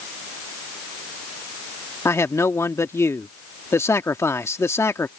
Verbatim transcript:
I have no one but you. The sacrifice, the sacrifice.